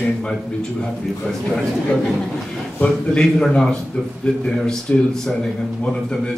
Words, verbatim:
might be too happy if I started plugging. But believe it or not, the, the, they are still selling, and one of them is